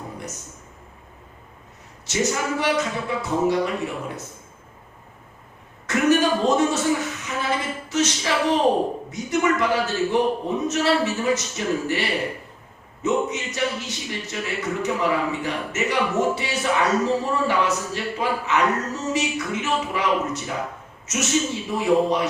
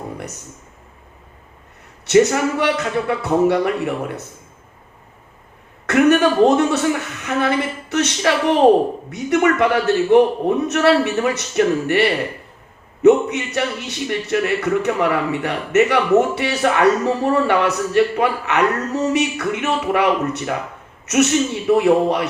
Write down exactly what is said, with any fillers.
범했습니다. 재산과 가족과 건강을 잃어버렸어요. 그런데도 모든 것은 하나님의 뜻이라고 믿음을 받아들이고 온전한 믿음을 지켰는데 욥기 일 장 이십일 절에 그렇게 말합니다. 내가 모태에서 알몸으로 나왔은즉 또한 알몸이 그리로 돌아올지라 주신 이도 여호와이시라.